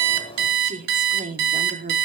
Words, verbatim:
she exclaimed under her